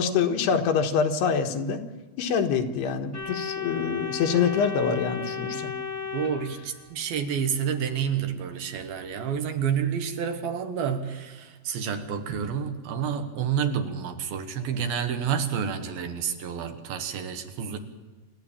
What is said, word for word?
çalıştığı iş arkadaşları sayesinde iş elde etti yani. Bu tür e, seçenekler de var yani düşünürsen. Doğru, hiç bir şey değilse de deneyimdir böyle şeyler ya. O yüzden gönüllü işlere falan da sıcak bakıyorum ama onları da bulmak zor. Çünkü genelde üniversite öğrencilerini istiyorlar bu tarz şeyler için. Huzur,